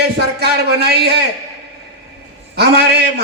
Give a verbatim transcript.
सरकार बनाई है हमारे